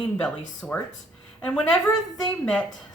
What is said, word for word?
belly sort. And whenever they met